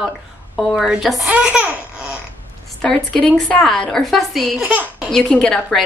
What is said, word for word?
or just starts getting sad or fussy, you can get up right